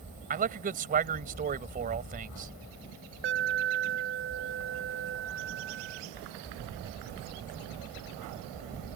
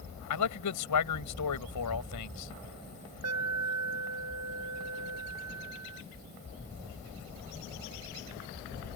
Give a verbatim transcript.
I like a good swaggering story before all things.